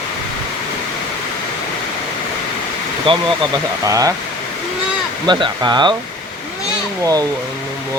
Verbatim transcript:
Ikaw mo ka basa ka? Basa ka? Wow,